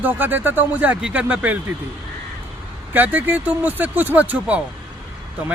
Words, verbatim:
धोखा देता तो मुझे हकीकत में पेलती थी। कहती कि तुम मुझसे कुछ मत छुपाओ,